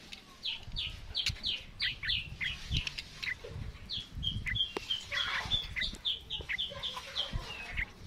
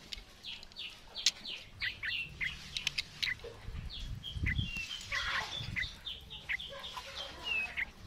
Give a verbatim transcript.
(no speech)